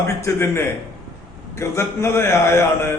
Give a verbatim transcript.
സ്ഥാപിച്ചതിന് കൃതജ്ഞതയായാണ്